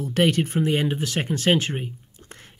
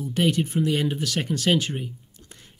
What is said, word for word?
dated from the end of the second century.